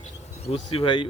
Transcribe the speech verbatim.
বুঝছি ভাই,